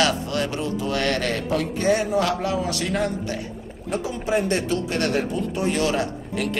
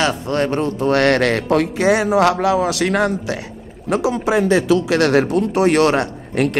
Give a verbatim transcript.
Pedazo de bruto eres. ¿Por qué no has hablado así antes? ¿No comprendes tú que desde el punto y hora en que